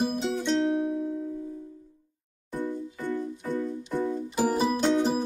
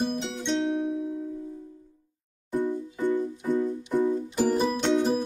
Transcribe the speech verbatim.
(no speech)